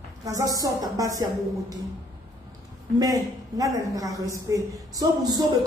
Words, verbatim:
naza sorte basi ya bongote mais ngana na respect so buzobe